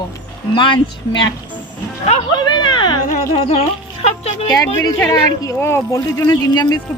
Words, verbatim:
Munch max হবে না, ধরো ধরো ধরো। ক্যাডবেরি ছাড়া আর কি? ও বল্টুর জন্য জিমজাম বিস্কুট